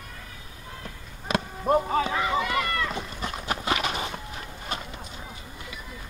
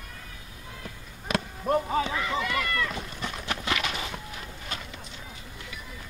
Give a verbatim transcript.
Bom, ah, ja, kom, kom, kom.